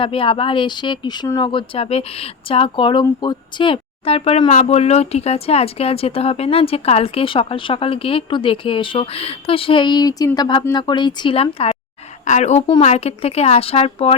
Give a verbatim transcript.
যাবে, আবার এসে কৃষ্ণনগর যাবে, যা গরম পড়ছে। তারপরে মা বলল ঠিক আছে আজকে আর যেতে হবে না, যে কালকে সকাল সকাল গিয়ে একটু দেখে এসো। তো সেই চিন্তা ভাবনা করেই ছিলাম। তার আর অপু মার্কেট থেকে আসার পর